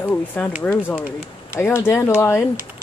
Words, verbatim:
Oh, we found a rose already. I got a dandelion.